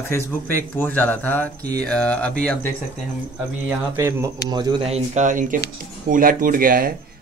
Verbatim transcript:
Facebook पे एक post डाला था कि अभी आप देख सकते हैं हम अभी यहाँ पे मौजूद हैं। इनका इनके फूला टूट गया है